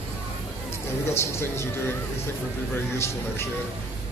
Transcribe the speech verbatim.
And we've got some things you're doing that we think would be very useful next year.